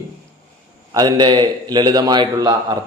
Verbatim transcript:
അതിൻ്റെ ലളിതമായിട്ടുള്ള അർത്ഥം